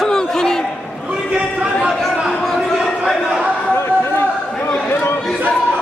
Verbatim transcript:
Come on, Kenny.